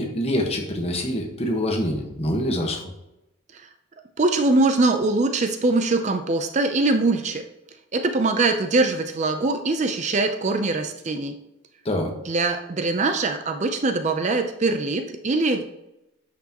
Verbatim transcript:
легче переносили переувлажнение, ну или засуху. Почву можно улучшить с помощью компоста или мульчи. Это помогает удерживать влагу и защищает корни растений. Так, Для дренажа обычно добавляют перлит или